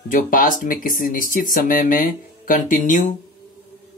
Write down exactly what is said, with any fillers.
जो पास्ट में किसी निश्चित समय में कंटिन्यू